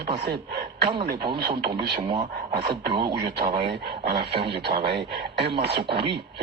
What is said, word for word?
Parce que quand les problèmes sont tombés sur moi, à cette période où je travaillais, à la ferme où je travaillais, elle m'a secouru.